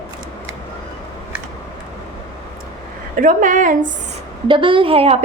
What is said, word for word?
romance double है यहाँ पे